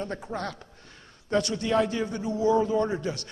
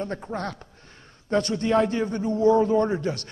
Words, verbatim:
the crap. That's what the idea of the New World Order does.